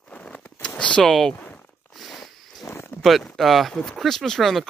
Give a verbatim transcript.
So, but uh, with Christmas around the